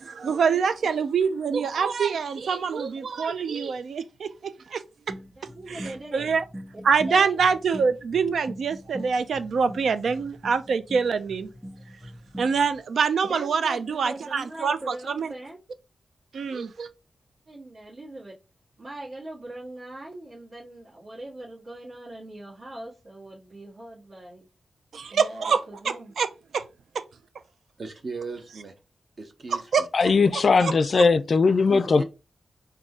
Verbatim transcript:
Because it's actually weird when you're happy and someone will be calling you. And you yeah. I done that to Big Macs yesterday. I just drop here then after killing. And then, but normal what I do, I can control for so many. Mm. Elizabeth, my gallo brangai, and then whatever is going on in your house will be heard by. Excuse me. Excuse me. Are you trying to say to William?